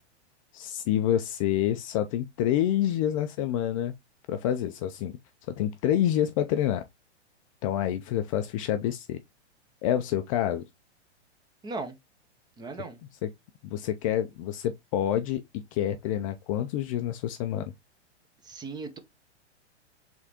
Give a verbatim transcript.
Se você só tem três dias na semana pra fazer, só assim, só tem três dias pra treinar. Então aí você faz ficha A B C. É o seu caso? Não, não é Você, não. você, você quer, você pode e quer treinar quantos dias na sua semana? Sim, eu tô,